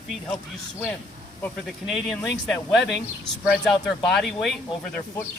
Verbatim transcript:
feet help you swim. But for the Canadian lynx, that webbing spreads out their body weight over their footprint.